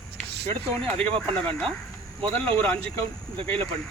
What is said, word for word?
எடுத்தோடனே அதிகமாக பண்ண வேண்டாம். முதல்ல ஒரு அஞ்சு கவுண்ட் இந்த கையில் பண்ணி